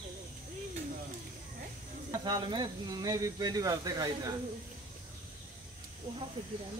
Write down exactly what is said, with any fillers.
साल में मैं भी पहली बार से खाई था। वहाँ पे गिरा